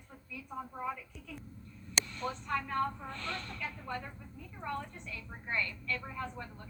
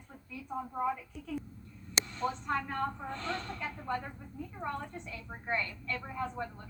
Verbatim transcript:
with beats on broad kicking. Well, it's time now for a first look at the weather with meteorologist Avery Gray. Avery has weather look